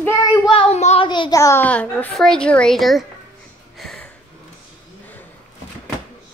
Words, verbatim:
Very well modded uh, refrigerator.